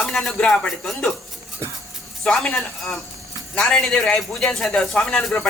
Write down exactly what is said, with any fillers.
ಸ್ವಾಮಿನ ಅನುಗ್ರಹ ಪಡೆತೊಂದು ಸ್ವಾಮಿನ ನಾರಾಯಣ ದೇವರ ಪೂಜೆ ಸ್ವಾಮಿನ ಅನುಗ್ರಹ